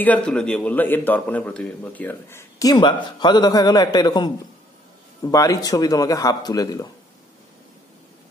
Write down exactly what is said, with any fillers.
Figure তুলে দিয়ে বললো এর দর্পণের প্রতিবিম্ব কি হবে। কিংবা হয়তো দেখা গেল একটা এরকম বাড়ির ছবি তোমাকে হাফ তুলে দিল,